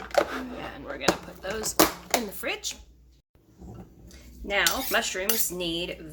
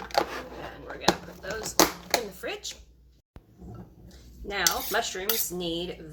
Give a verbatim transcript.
And we're gonna put those in the fridge. Now, mushrooms need